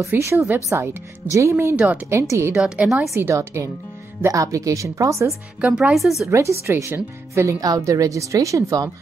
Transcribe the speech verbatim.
Official website j main dot n t a dot n i c dot in. The application process comprises registration, filling out the registration form